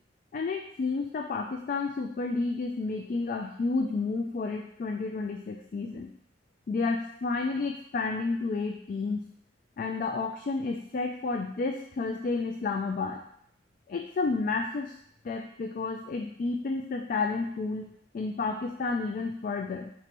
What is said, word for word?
And it seems the Pakistan Super League is making a huge move for its twenty twenty-six season. They are finally expanding to eight teams, and the auction is set for this Thursday in Islamabad. It's a massive step because it deepens the talent pool in Pakistan even further.